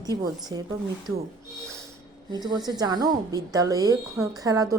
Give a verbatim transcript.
মিতু বলছে এরপর মিতু মিতু বলছে জানো বিদ্যালয়ে খেলাধুলা